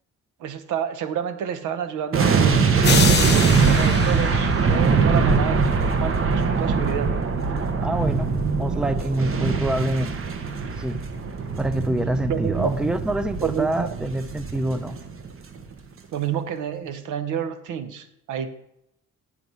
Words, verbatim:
Eso está, seguramente le estaban ayudando a que todos, todos, toda la manada que estuvo mal por toda su vida. Ah, bueno, most likely, muy, muy probablemente. Sí, para que tuviera Lo sentido. Aunque a mismo, ellos no les lo importa mismo, tener sentido o no. lo mismo que en Stranger Things. Ahí